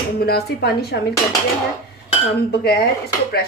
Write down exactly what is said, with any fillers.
मुनासिब पानी शामिल करते हैं हम, बगैर इसको प्रेशर